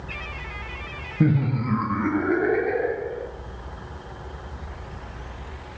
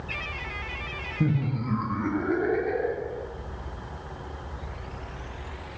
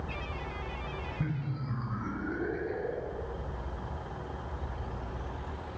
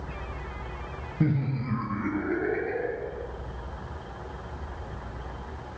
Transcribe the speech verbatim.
(no speech)